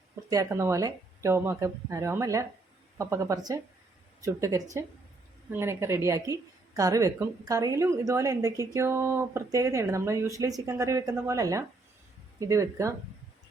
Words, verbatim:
വൃത്തിയാക്കുന്ന പോലെ രോമമൊക്കെ രോമല്ല പപ്പൊക്കെ പറിച്ച് ചുട്ട് കരിച്ച് അങ്ങനെയൊക്കെ റെഡിയാക്കി കറി വെക്കും. കറിയിലും ഇതുപോലെ എന്തൊക്കെയൊക്കെയോ പ്രത്യേകതയുണ്ട്. നമ്മൾ യൂഷ്വലി ചിക്കൻ കറി വെക്കുന്ന പോലെയല്ല ഇത് വെക്കുക.